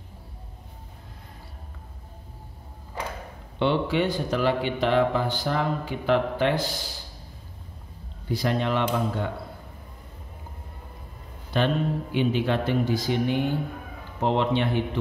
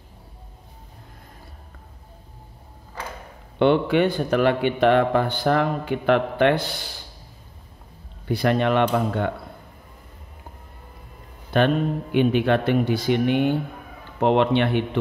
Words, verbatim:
Oke, setelah kita pasang, kita tes bisa nyala apa enggak. Dan indikator di sini powernya hidup.